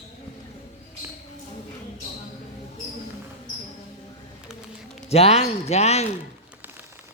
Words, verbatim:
Jang, Jang.